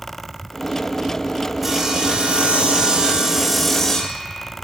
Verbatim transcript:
(no speech)